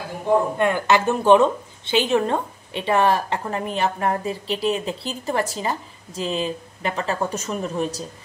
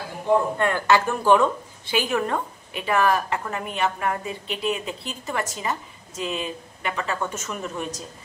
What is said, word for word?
হ্যাঁ একদম গরম, সেই জন্য এটা এখন আমি আপনাদের কেটে দেখিয়ে দিতে পারছি না যে ব্যাপারটা কত সুন্দর হয়েছে।